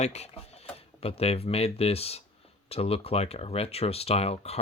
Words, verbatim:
like, but they've made this to look like a retro style car.